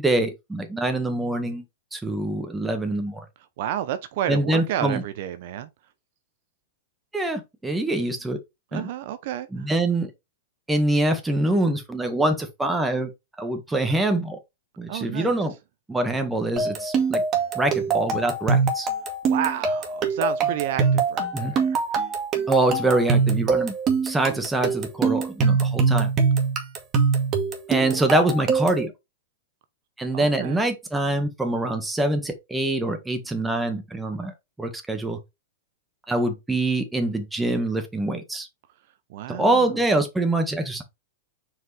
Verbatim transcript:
Day, like nine in the morning to eleven in the morning. Wow, that's quite a And then workout from every day, man. Yeah, yeah, you get used to it, yeah. Uh-huh, okay. Then in the afternoons from, like, one to five, I would play handball, which Oh, if you don't know nice. what handball is, it's like racquetball without the rackets. Wow, sounds pretty active right Mhm. there. Oh, it's very active, you run side to side to the court all you know, the whole time. And so that was my cardio. And then at Okay. nighttime, from around seven to eight or eight to nine, depending on my work schedule, I would be in the gym lifting weights. So all day, I Wow. was pretty much exercising.